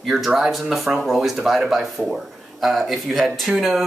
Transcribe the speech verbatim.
your drives in the front were always divided by four. Uh, if you had two nodes,